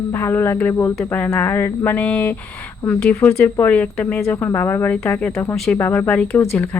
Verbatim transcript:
ভালো লাগলে বলতে পারেন। আর মানে ডিভোর্সের পরে একটা মেয়ে যখন বাবার বাড়ি থাকে তখন সেই বাবার বাড়িকেও জেলখানা